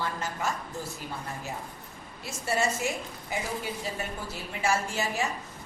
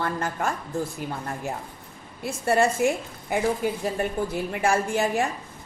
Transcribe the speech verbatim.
मानना का दोषी माना गया। इस तरह से एडवोकेट जनरल को जेल में डाल दिया गया